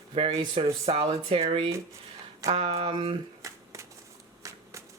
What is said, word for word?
very sort of solitary. Um,